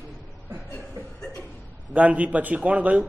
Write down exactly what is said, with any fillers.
ગાંધી પછી કોણ ગયું?